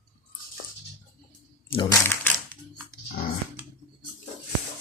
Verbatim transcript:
Yaudah. Nah.